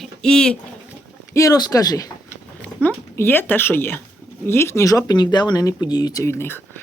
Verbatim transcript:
і, і розкажи. Ну, є те, що є. Їхні жопи, ніде вони не подіються від них.